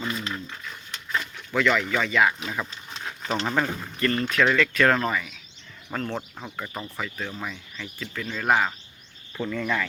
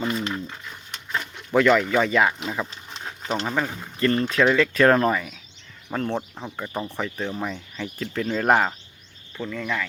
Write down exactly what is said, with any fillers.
มันบ่ย่อยย่อยยากนะครับต้องให้มันกินเทีละเล็กเทีละหน่อยมันหมดเขาก็ต้องคอยเติมใหม่ให้กินเป็นเวลาพูดง่าย